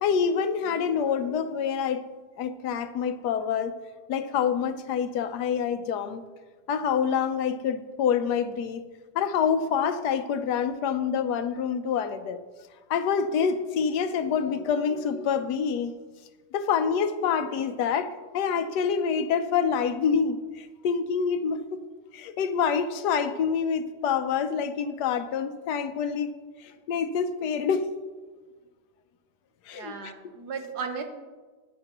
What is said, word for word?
I even had a notebook where I, I track my power, like how much I, ju- I, I jumped, or how long I could hold my breath, or how fast I could run from the one room to another. I was dead serious about becoming super being. The funniest part is that I actually waited for lightning, thinking it might, it might strike me with powers like in cartoons. Thankfully, nature spared me. Yeah, but honestly,